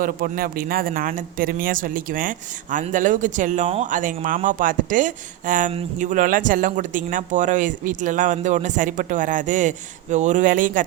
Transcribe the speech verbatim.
ஒரு பொண்ணு அப்படின்னா அதை நான் பெருமையாக சொல்லிக்குவேன். அந்தளவுக்கு செல்லம். அதை எங்கள் மாமா பார்த்துட்டு இவ்வளோலாம் செல்லம் கொடுத்தீங்கன்னா போகிற வீட்டிலலாம் வந்து ஒன்றும் சரிப்பட்டு வராது, ஒரு வேலையும் கற்று